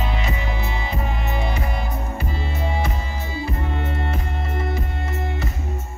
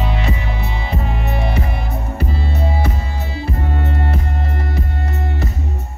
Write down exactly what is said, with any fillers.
(no speech)